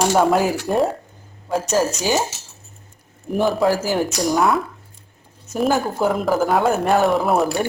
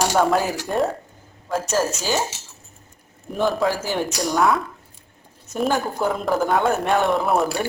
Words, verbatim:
அந்த மாதிரி இருக்குது. வச்சாச்சு. இன்னொரு பழத்தையும் வச்சிடலாம். சின்ன குக்கருன்றதுனால அது மேலே வரலாம் வருது.